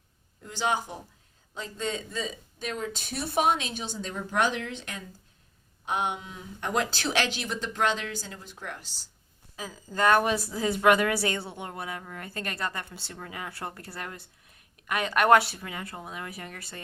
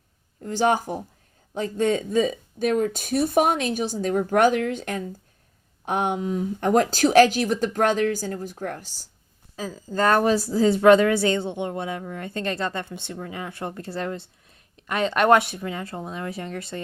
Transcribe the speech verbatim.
It was awful. Like, the, the there were two fallen angels, and they were brothers, and um, I went too edgy with the brothers, and it was gross. And that was his brother Azazel, or whatever. I think I got that from Supernatural, because I was, I, I watched Supernatural when I was younger, so yeah.